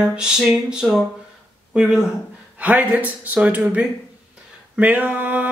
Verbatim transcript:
seen, so we will hide it, so it will be